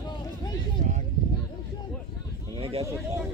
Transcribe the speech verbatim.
I'm gonna guess it's